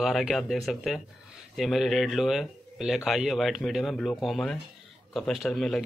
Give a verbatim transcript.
लगा के आप देख सकते हैं। ये मेरी रेड लो है, ब्लैक हाई है, वाइट मीडियम है, ब्लू कॉमन है। कैपेसिटर में लगी